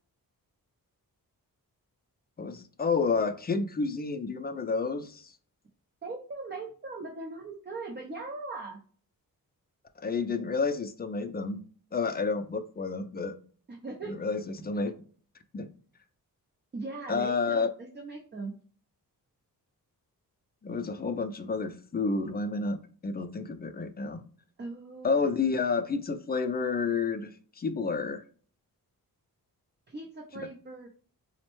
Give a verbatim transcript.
What was oh uh, Kid Cuisine? Do you remember those? They still make them, but they're not as good. But yeah. I didn't realize they still made them. Oh, I don't look for them, but I didn't realize they still made. Yeah, they, uh, still, they still make them. There was a whole bunch of other food. Why am I not able to think of it right now? Oh, oh the uh, pizza flavored Keebler. Pizza flavored